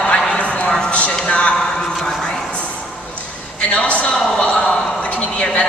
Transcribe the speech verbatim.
My uniform should not remove my rights. And also, um, the community event